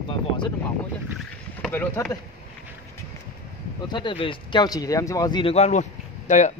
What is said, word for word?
Và vỏ rất là mỏng thôi nhé. Về nội thất đây, nội thất đây về keo chỉ thì em sẽ bao zin đến các bác luôn. Đây ạ,